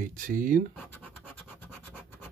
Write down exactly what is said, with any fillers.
eighteen,